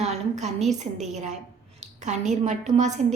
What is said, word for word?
நாளும் கண்ணீர் சிந்துகிறாய். கண்ணீர் மட்டுமா சிந்தி